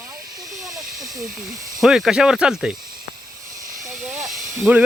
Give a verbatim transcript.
होय, कशावर चालतंय? गुळवे